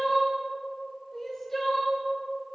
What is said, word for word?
stop, please stop.